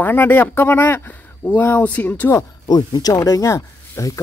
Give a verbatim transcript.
Quá là đẹp các bạn ạ. Wow, xịn chưa? Ui, mình cho vào đây nhá. Đấy.